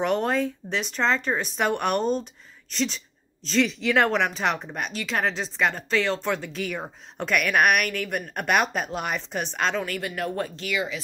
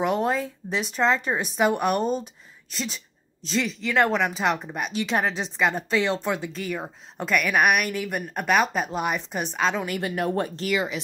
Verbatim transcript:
Roy, this tractor is so old, you, you, you know what I'm talking about. You kind of just got to feel for the gear. Okay, and I ain't even about that life because I don't even know what gear is